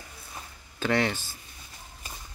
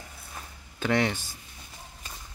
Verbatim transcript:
tres,